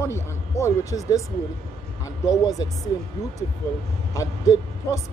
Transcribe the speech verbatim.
honey and oil, which is this wood, and thou was exceeding beautiful, and did prosper